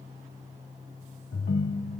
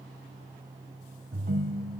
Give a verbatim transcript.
(no speech)